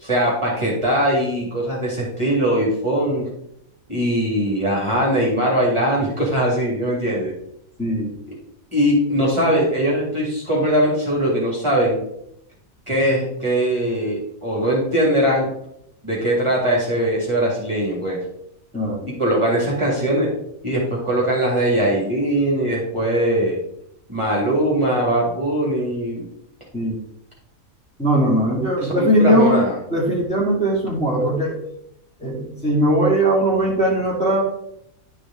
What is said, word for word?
O sea, Paquetá y cosas de ese estilo, y funk, y ajá, Neymar bailando y cosas así, ¿no me entiendes? Sí. Y no saben, ellos estoy completamente seguro que no saben qué, qué, o no entenderán de qué trata ese, ese brasileño, pues. No. Y colocan esas canciones, y después colocan las de Yailin, y después Maluma, Bad Bunny, Sí. No, no, no. Yo, eso es pura definitivamente, joda. definitivamente eso es moda, porque eh, si me voy a unos veinte años atrás,